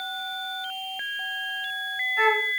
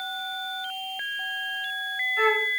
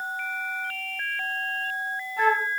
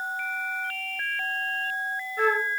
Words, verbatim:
(no speech)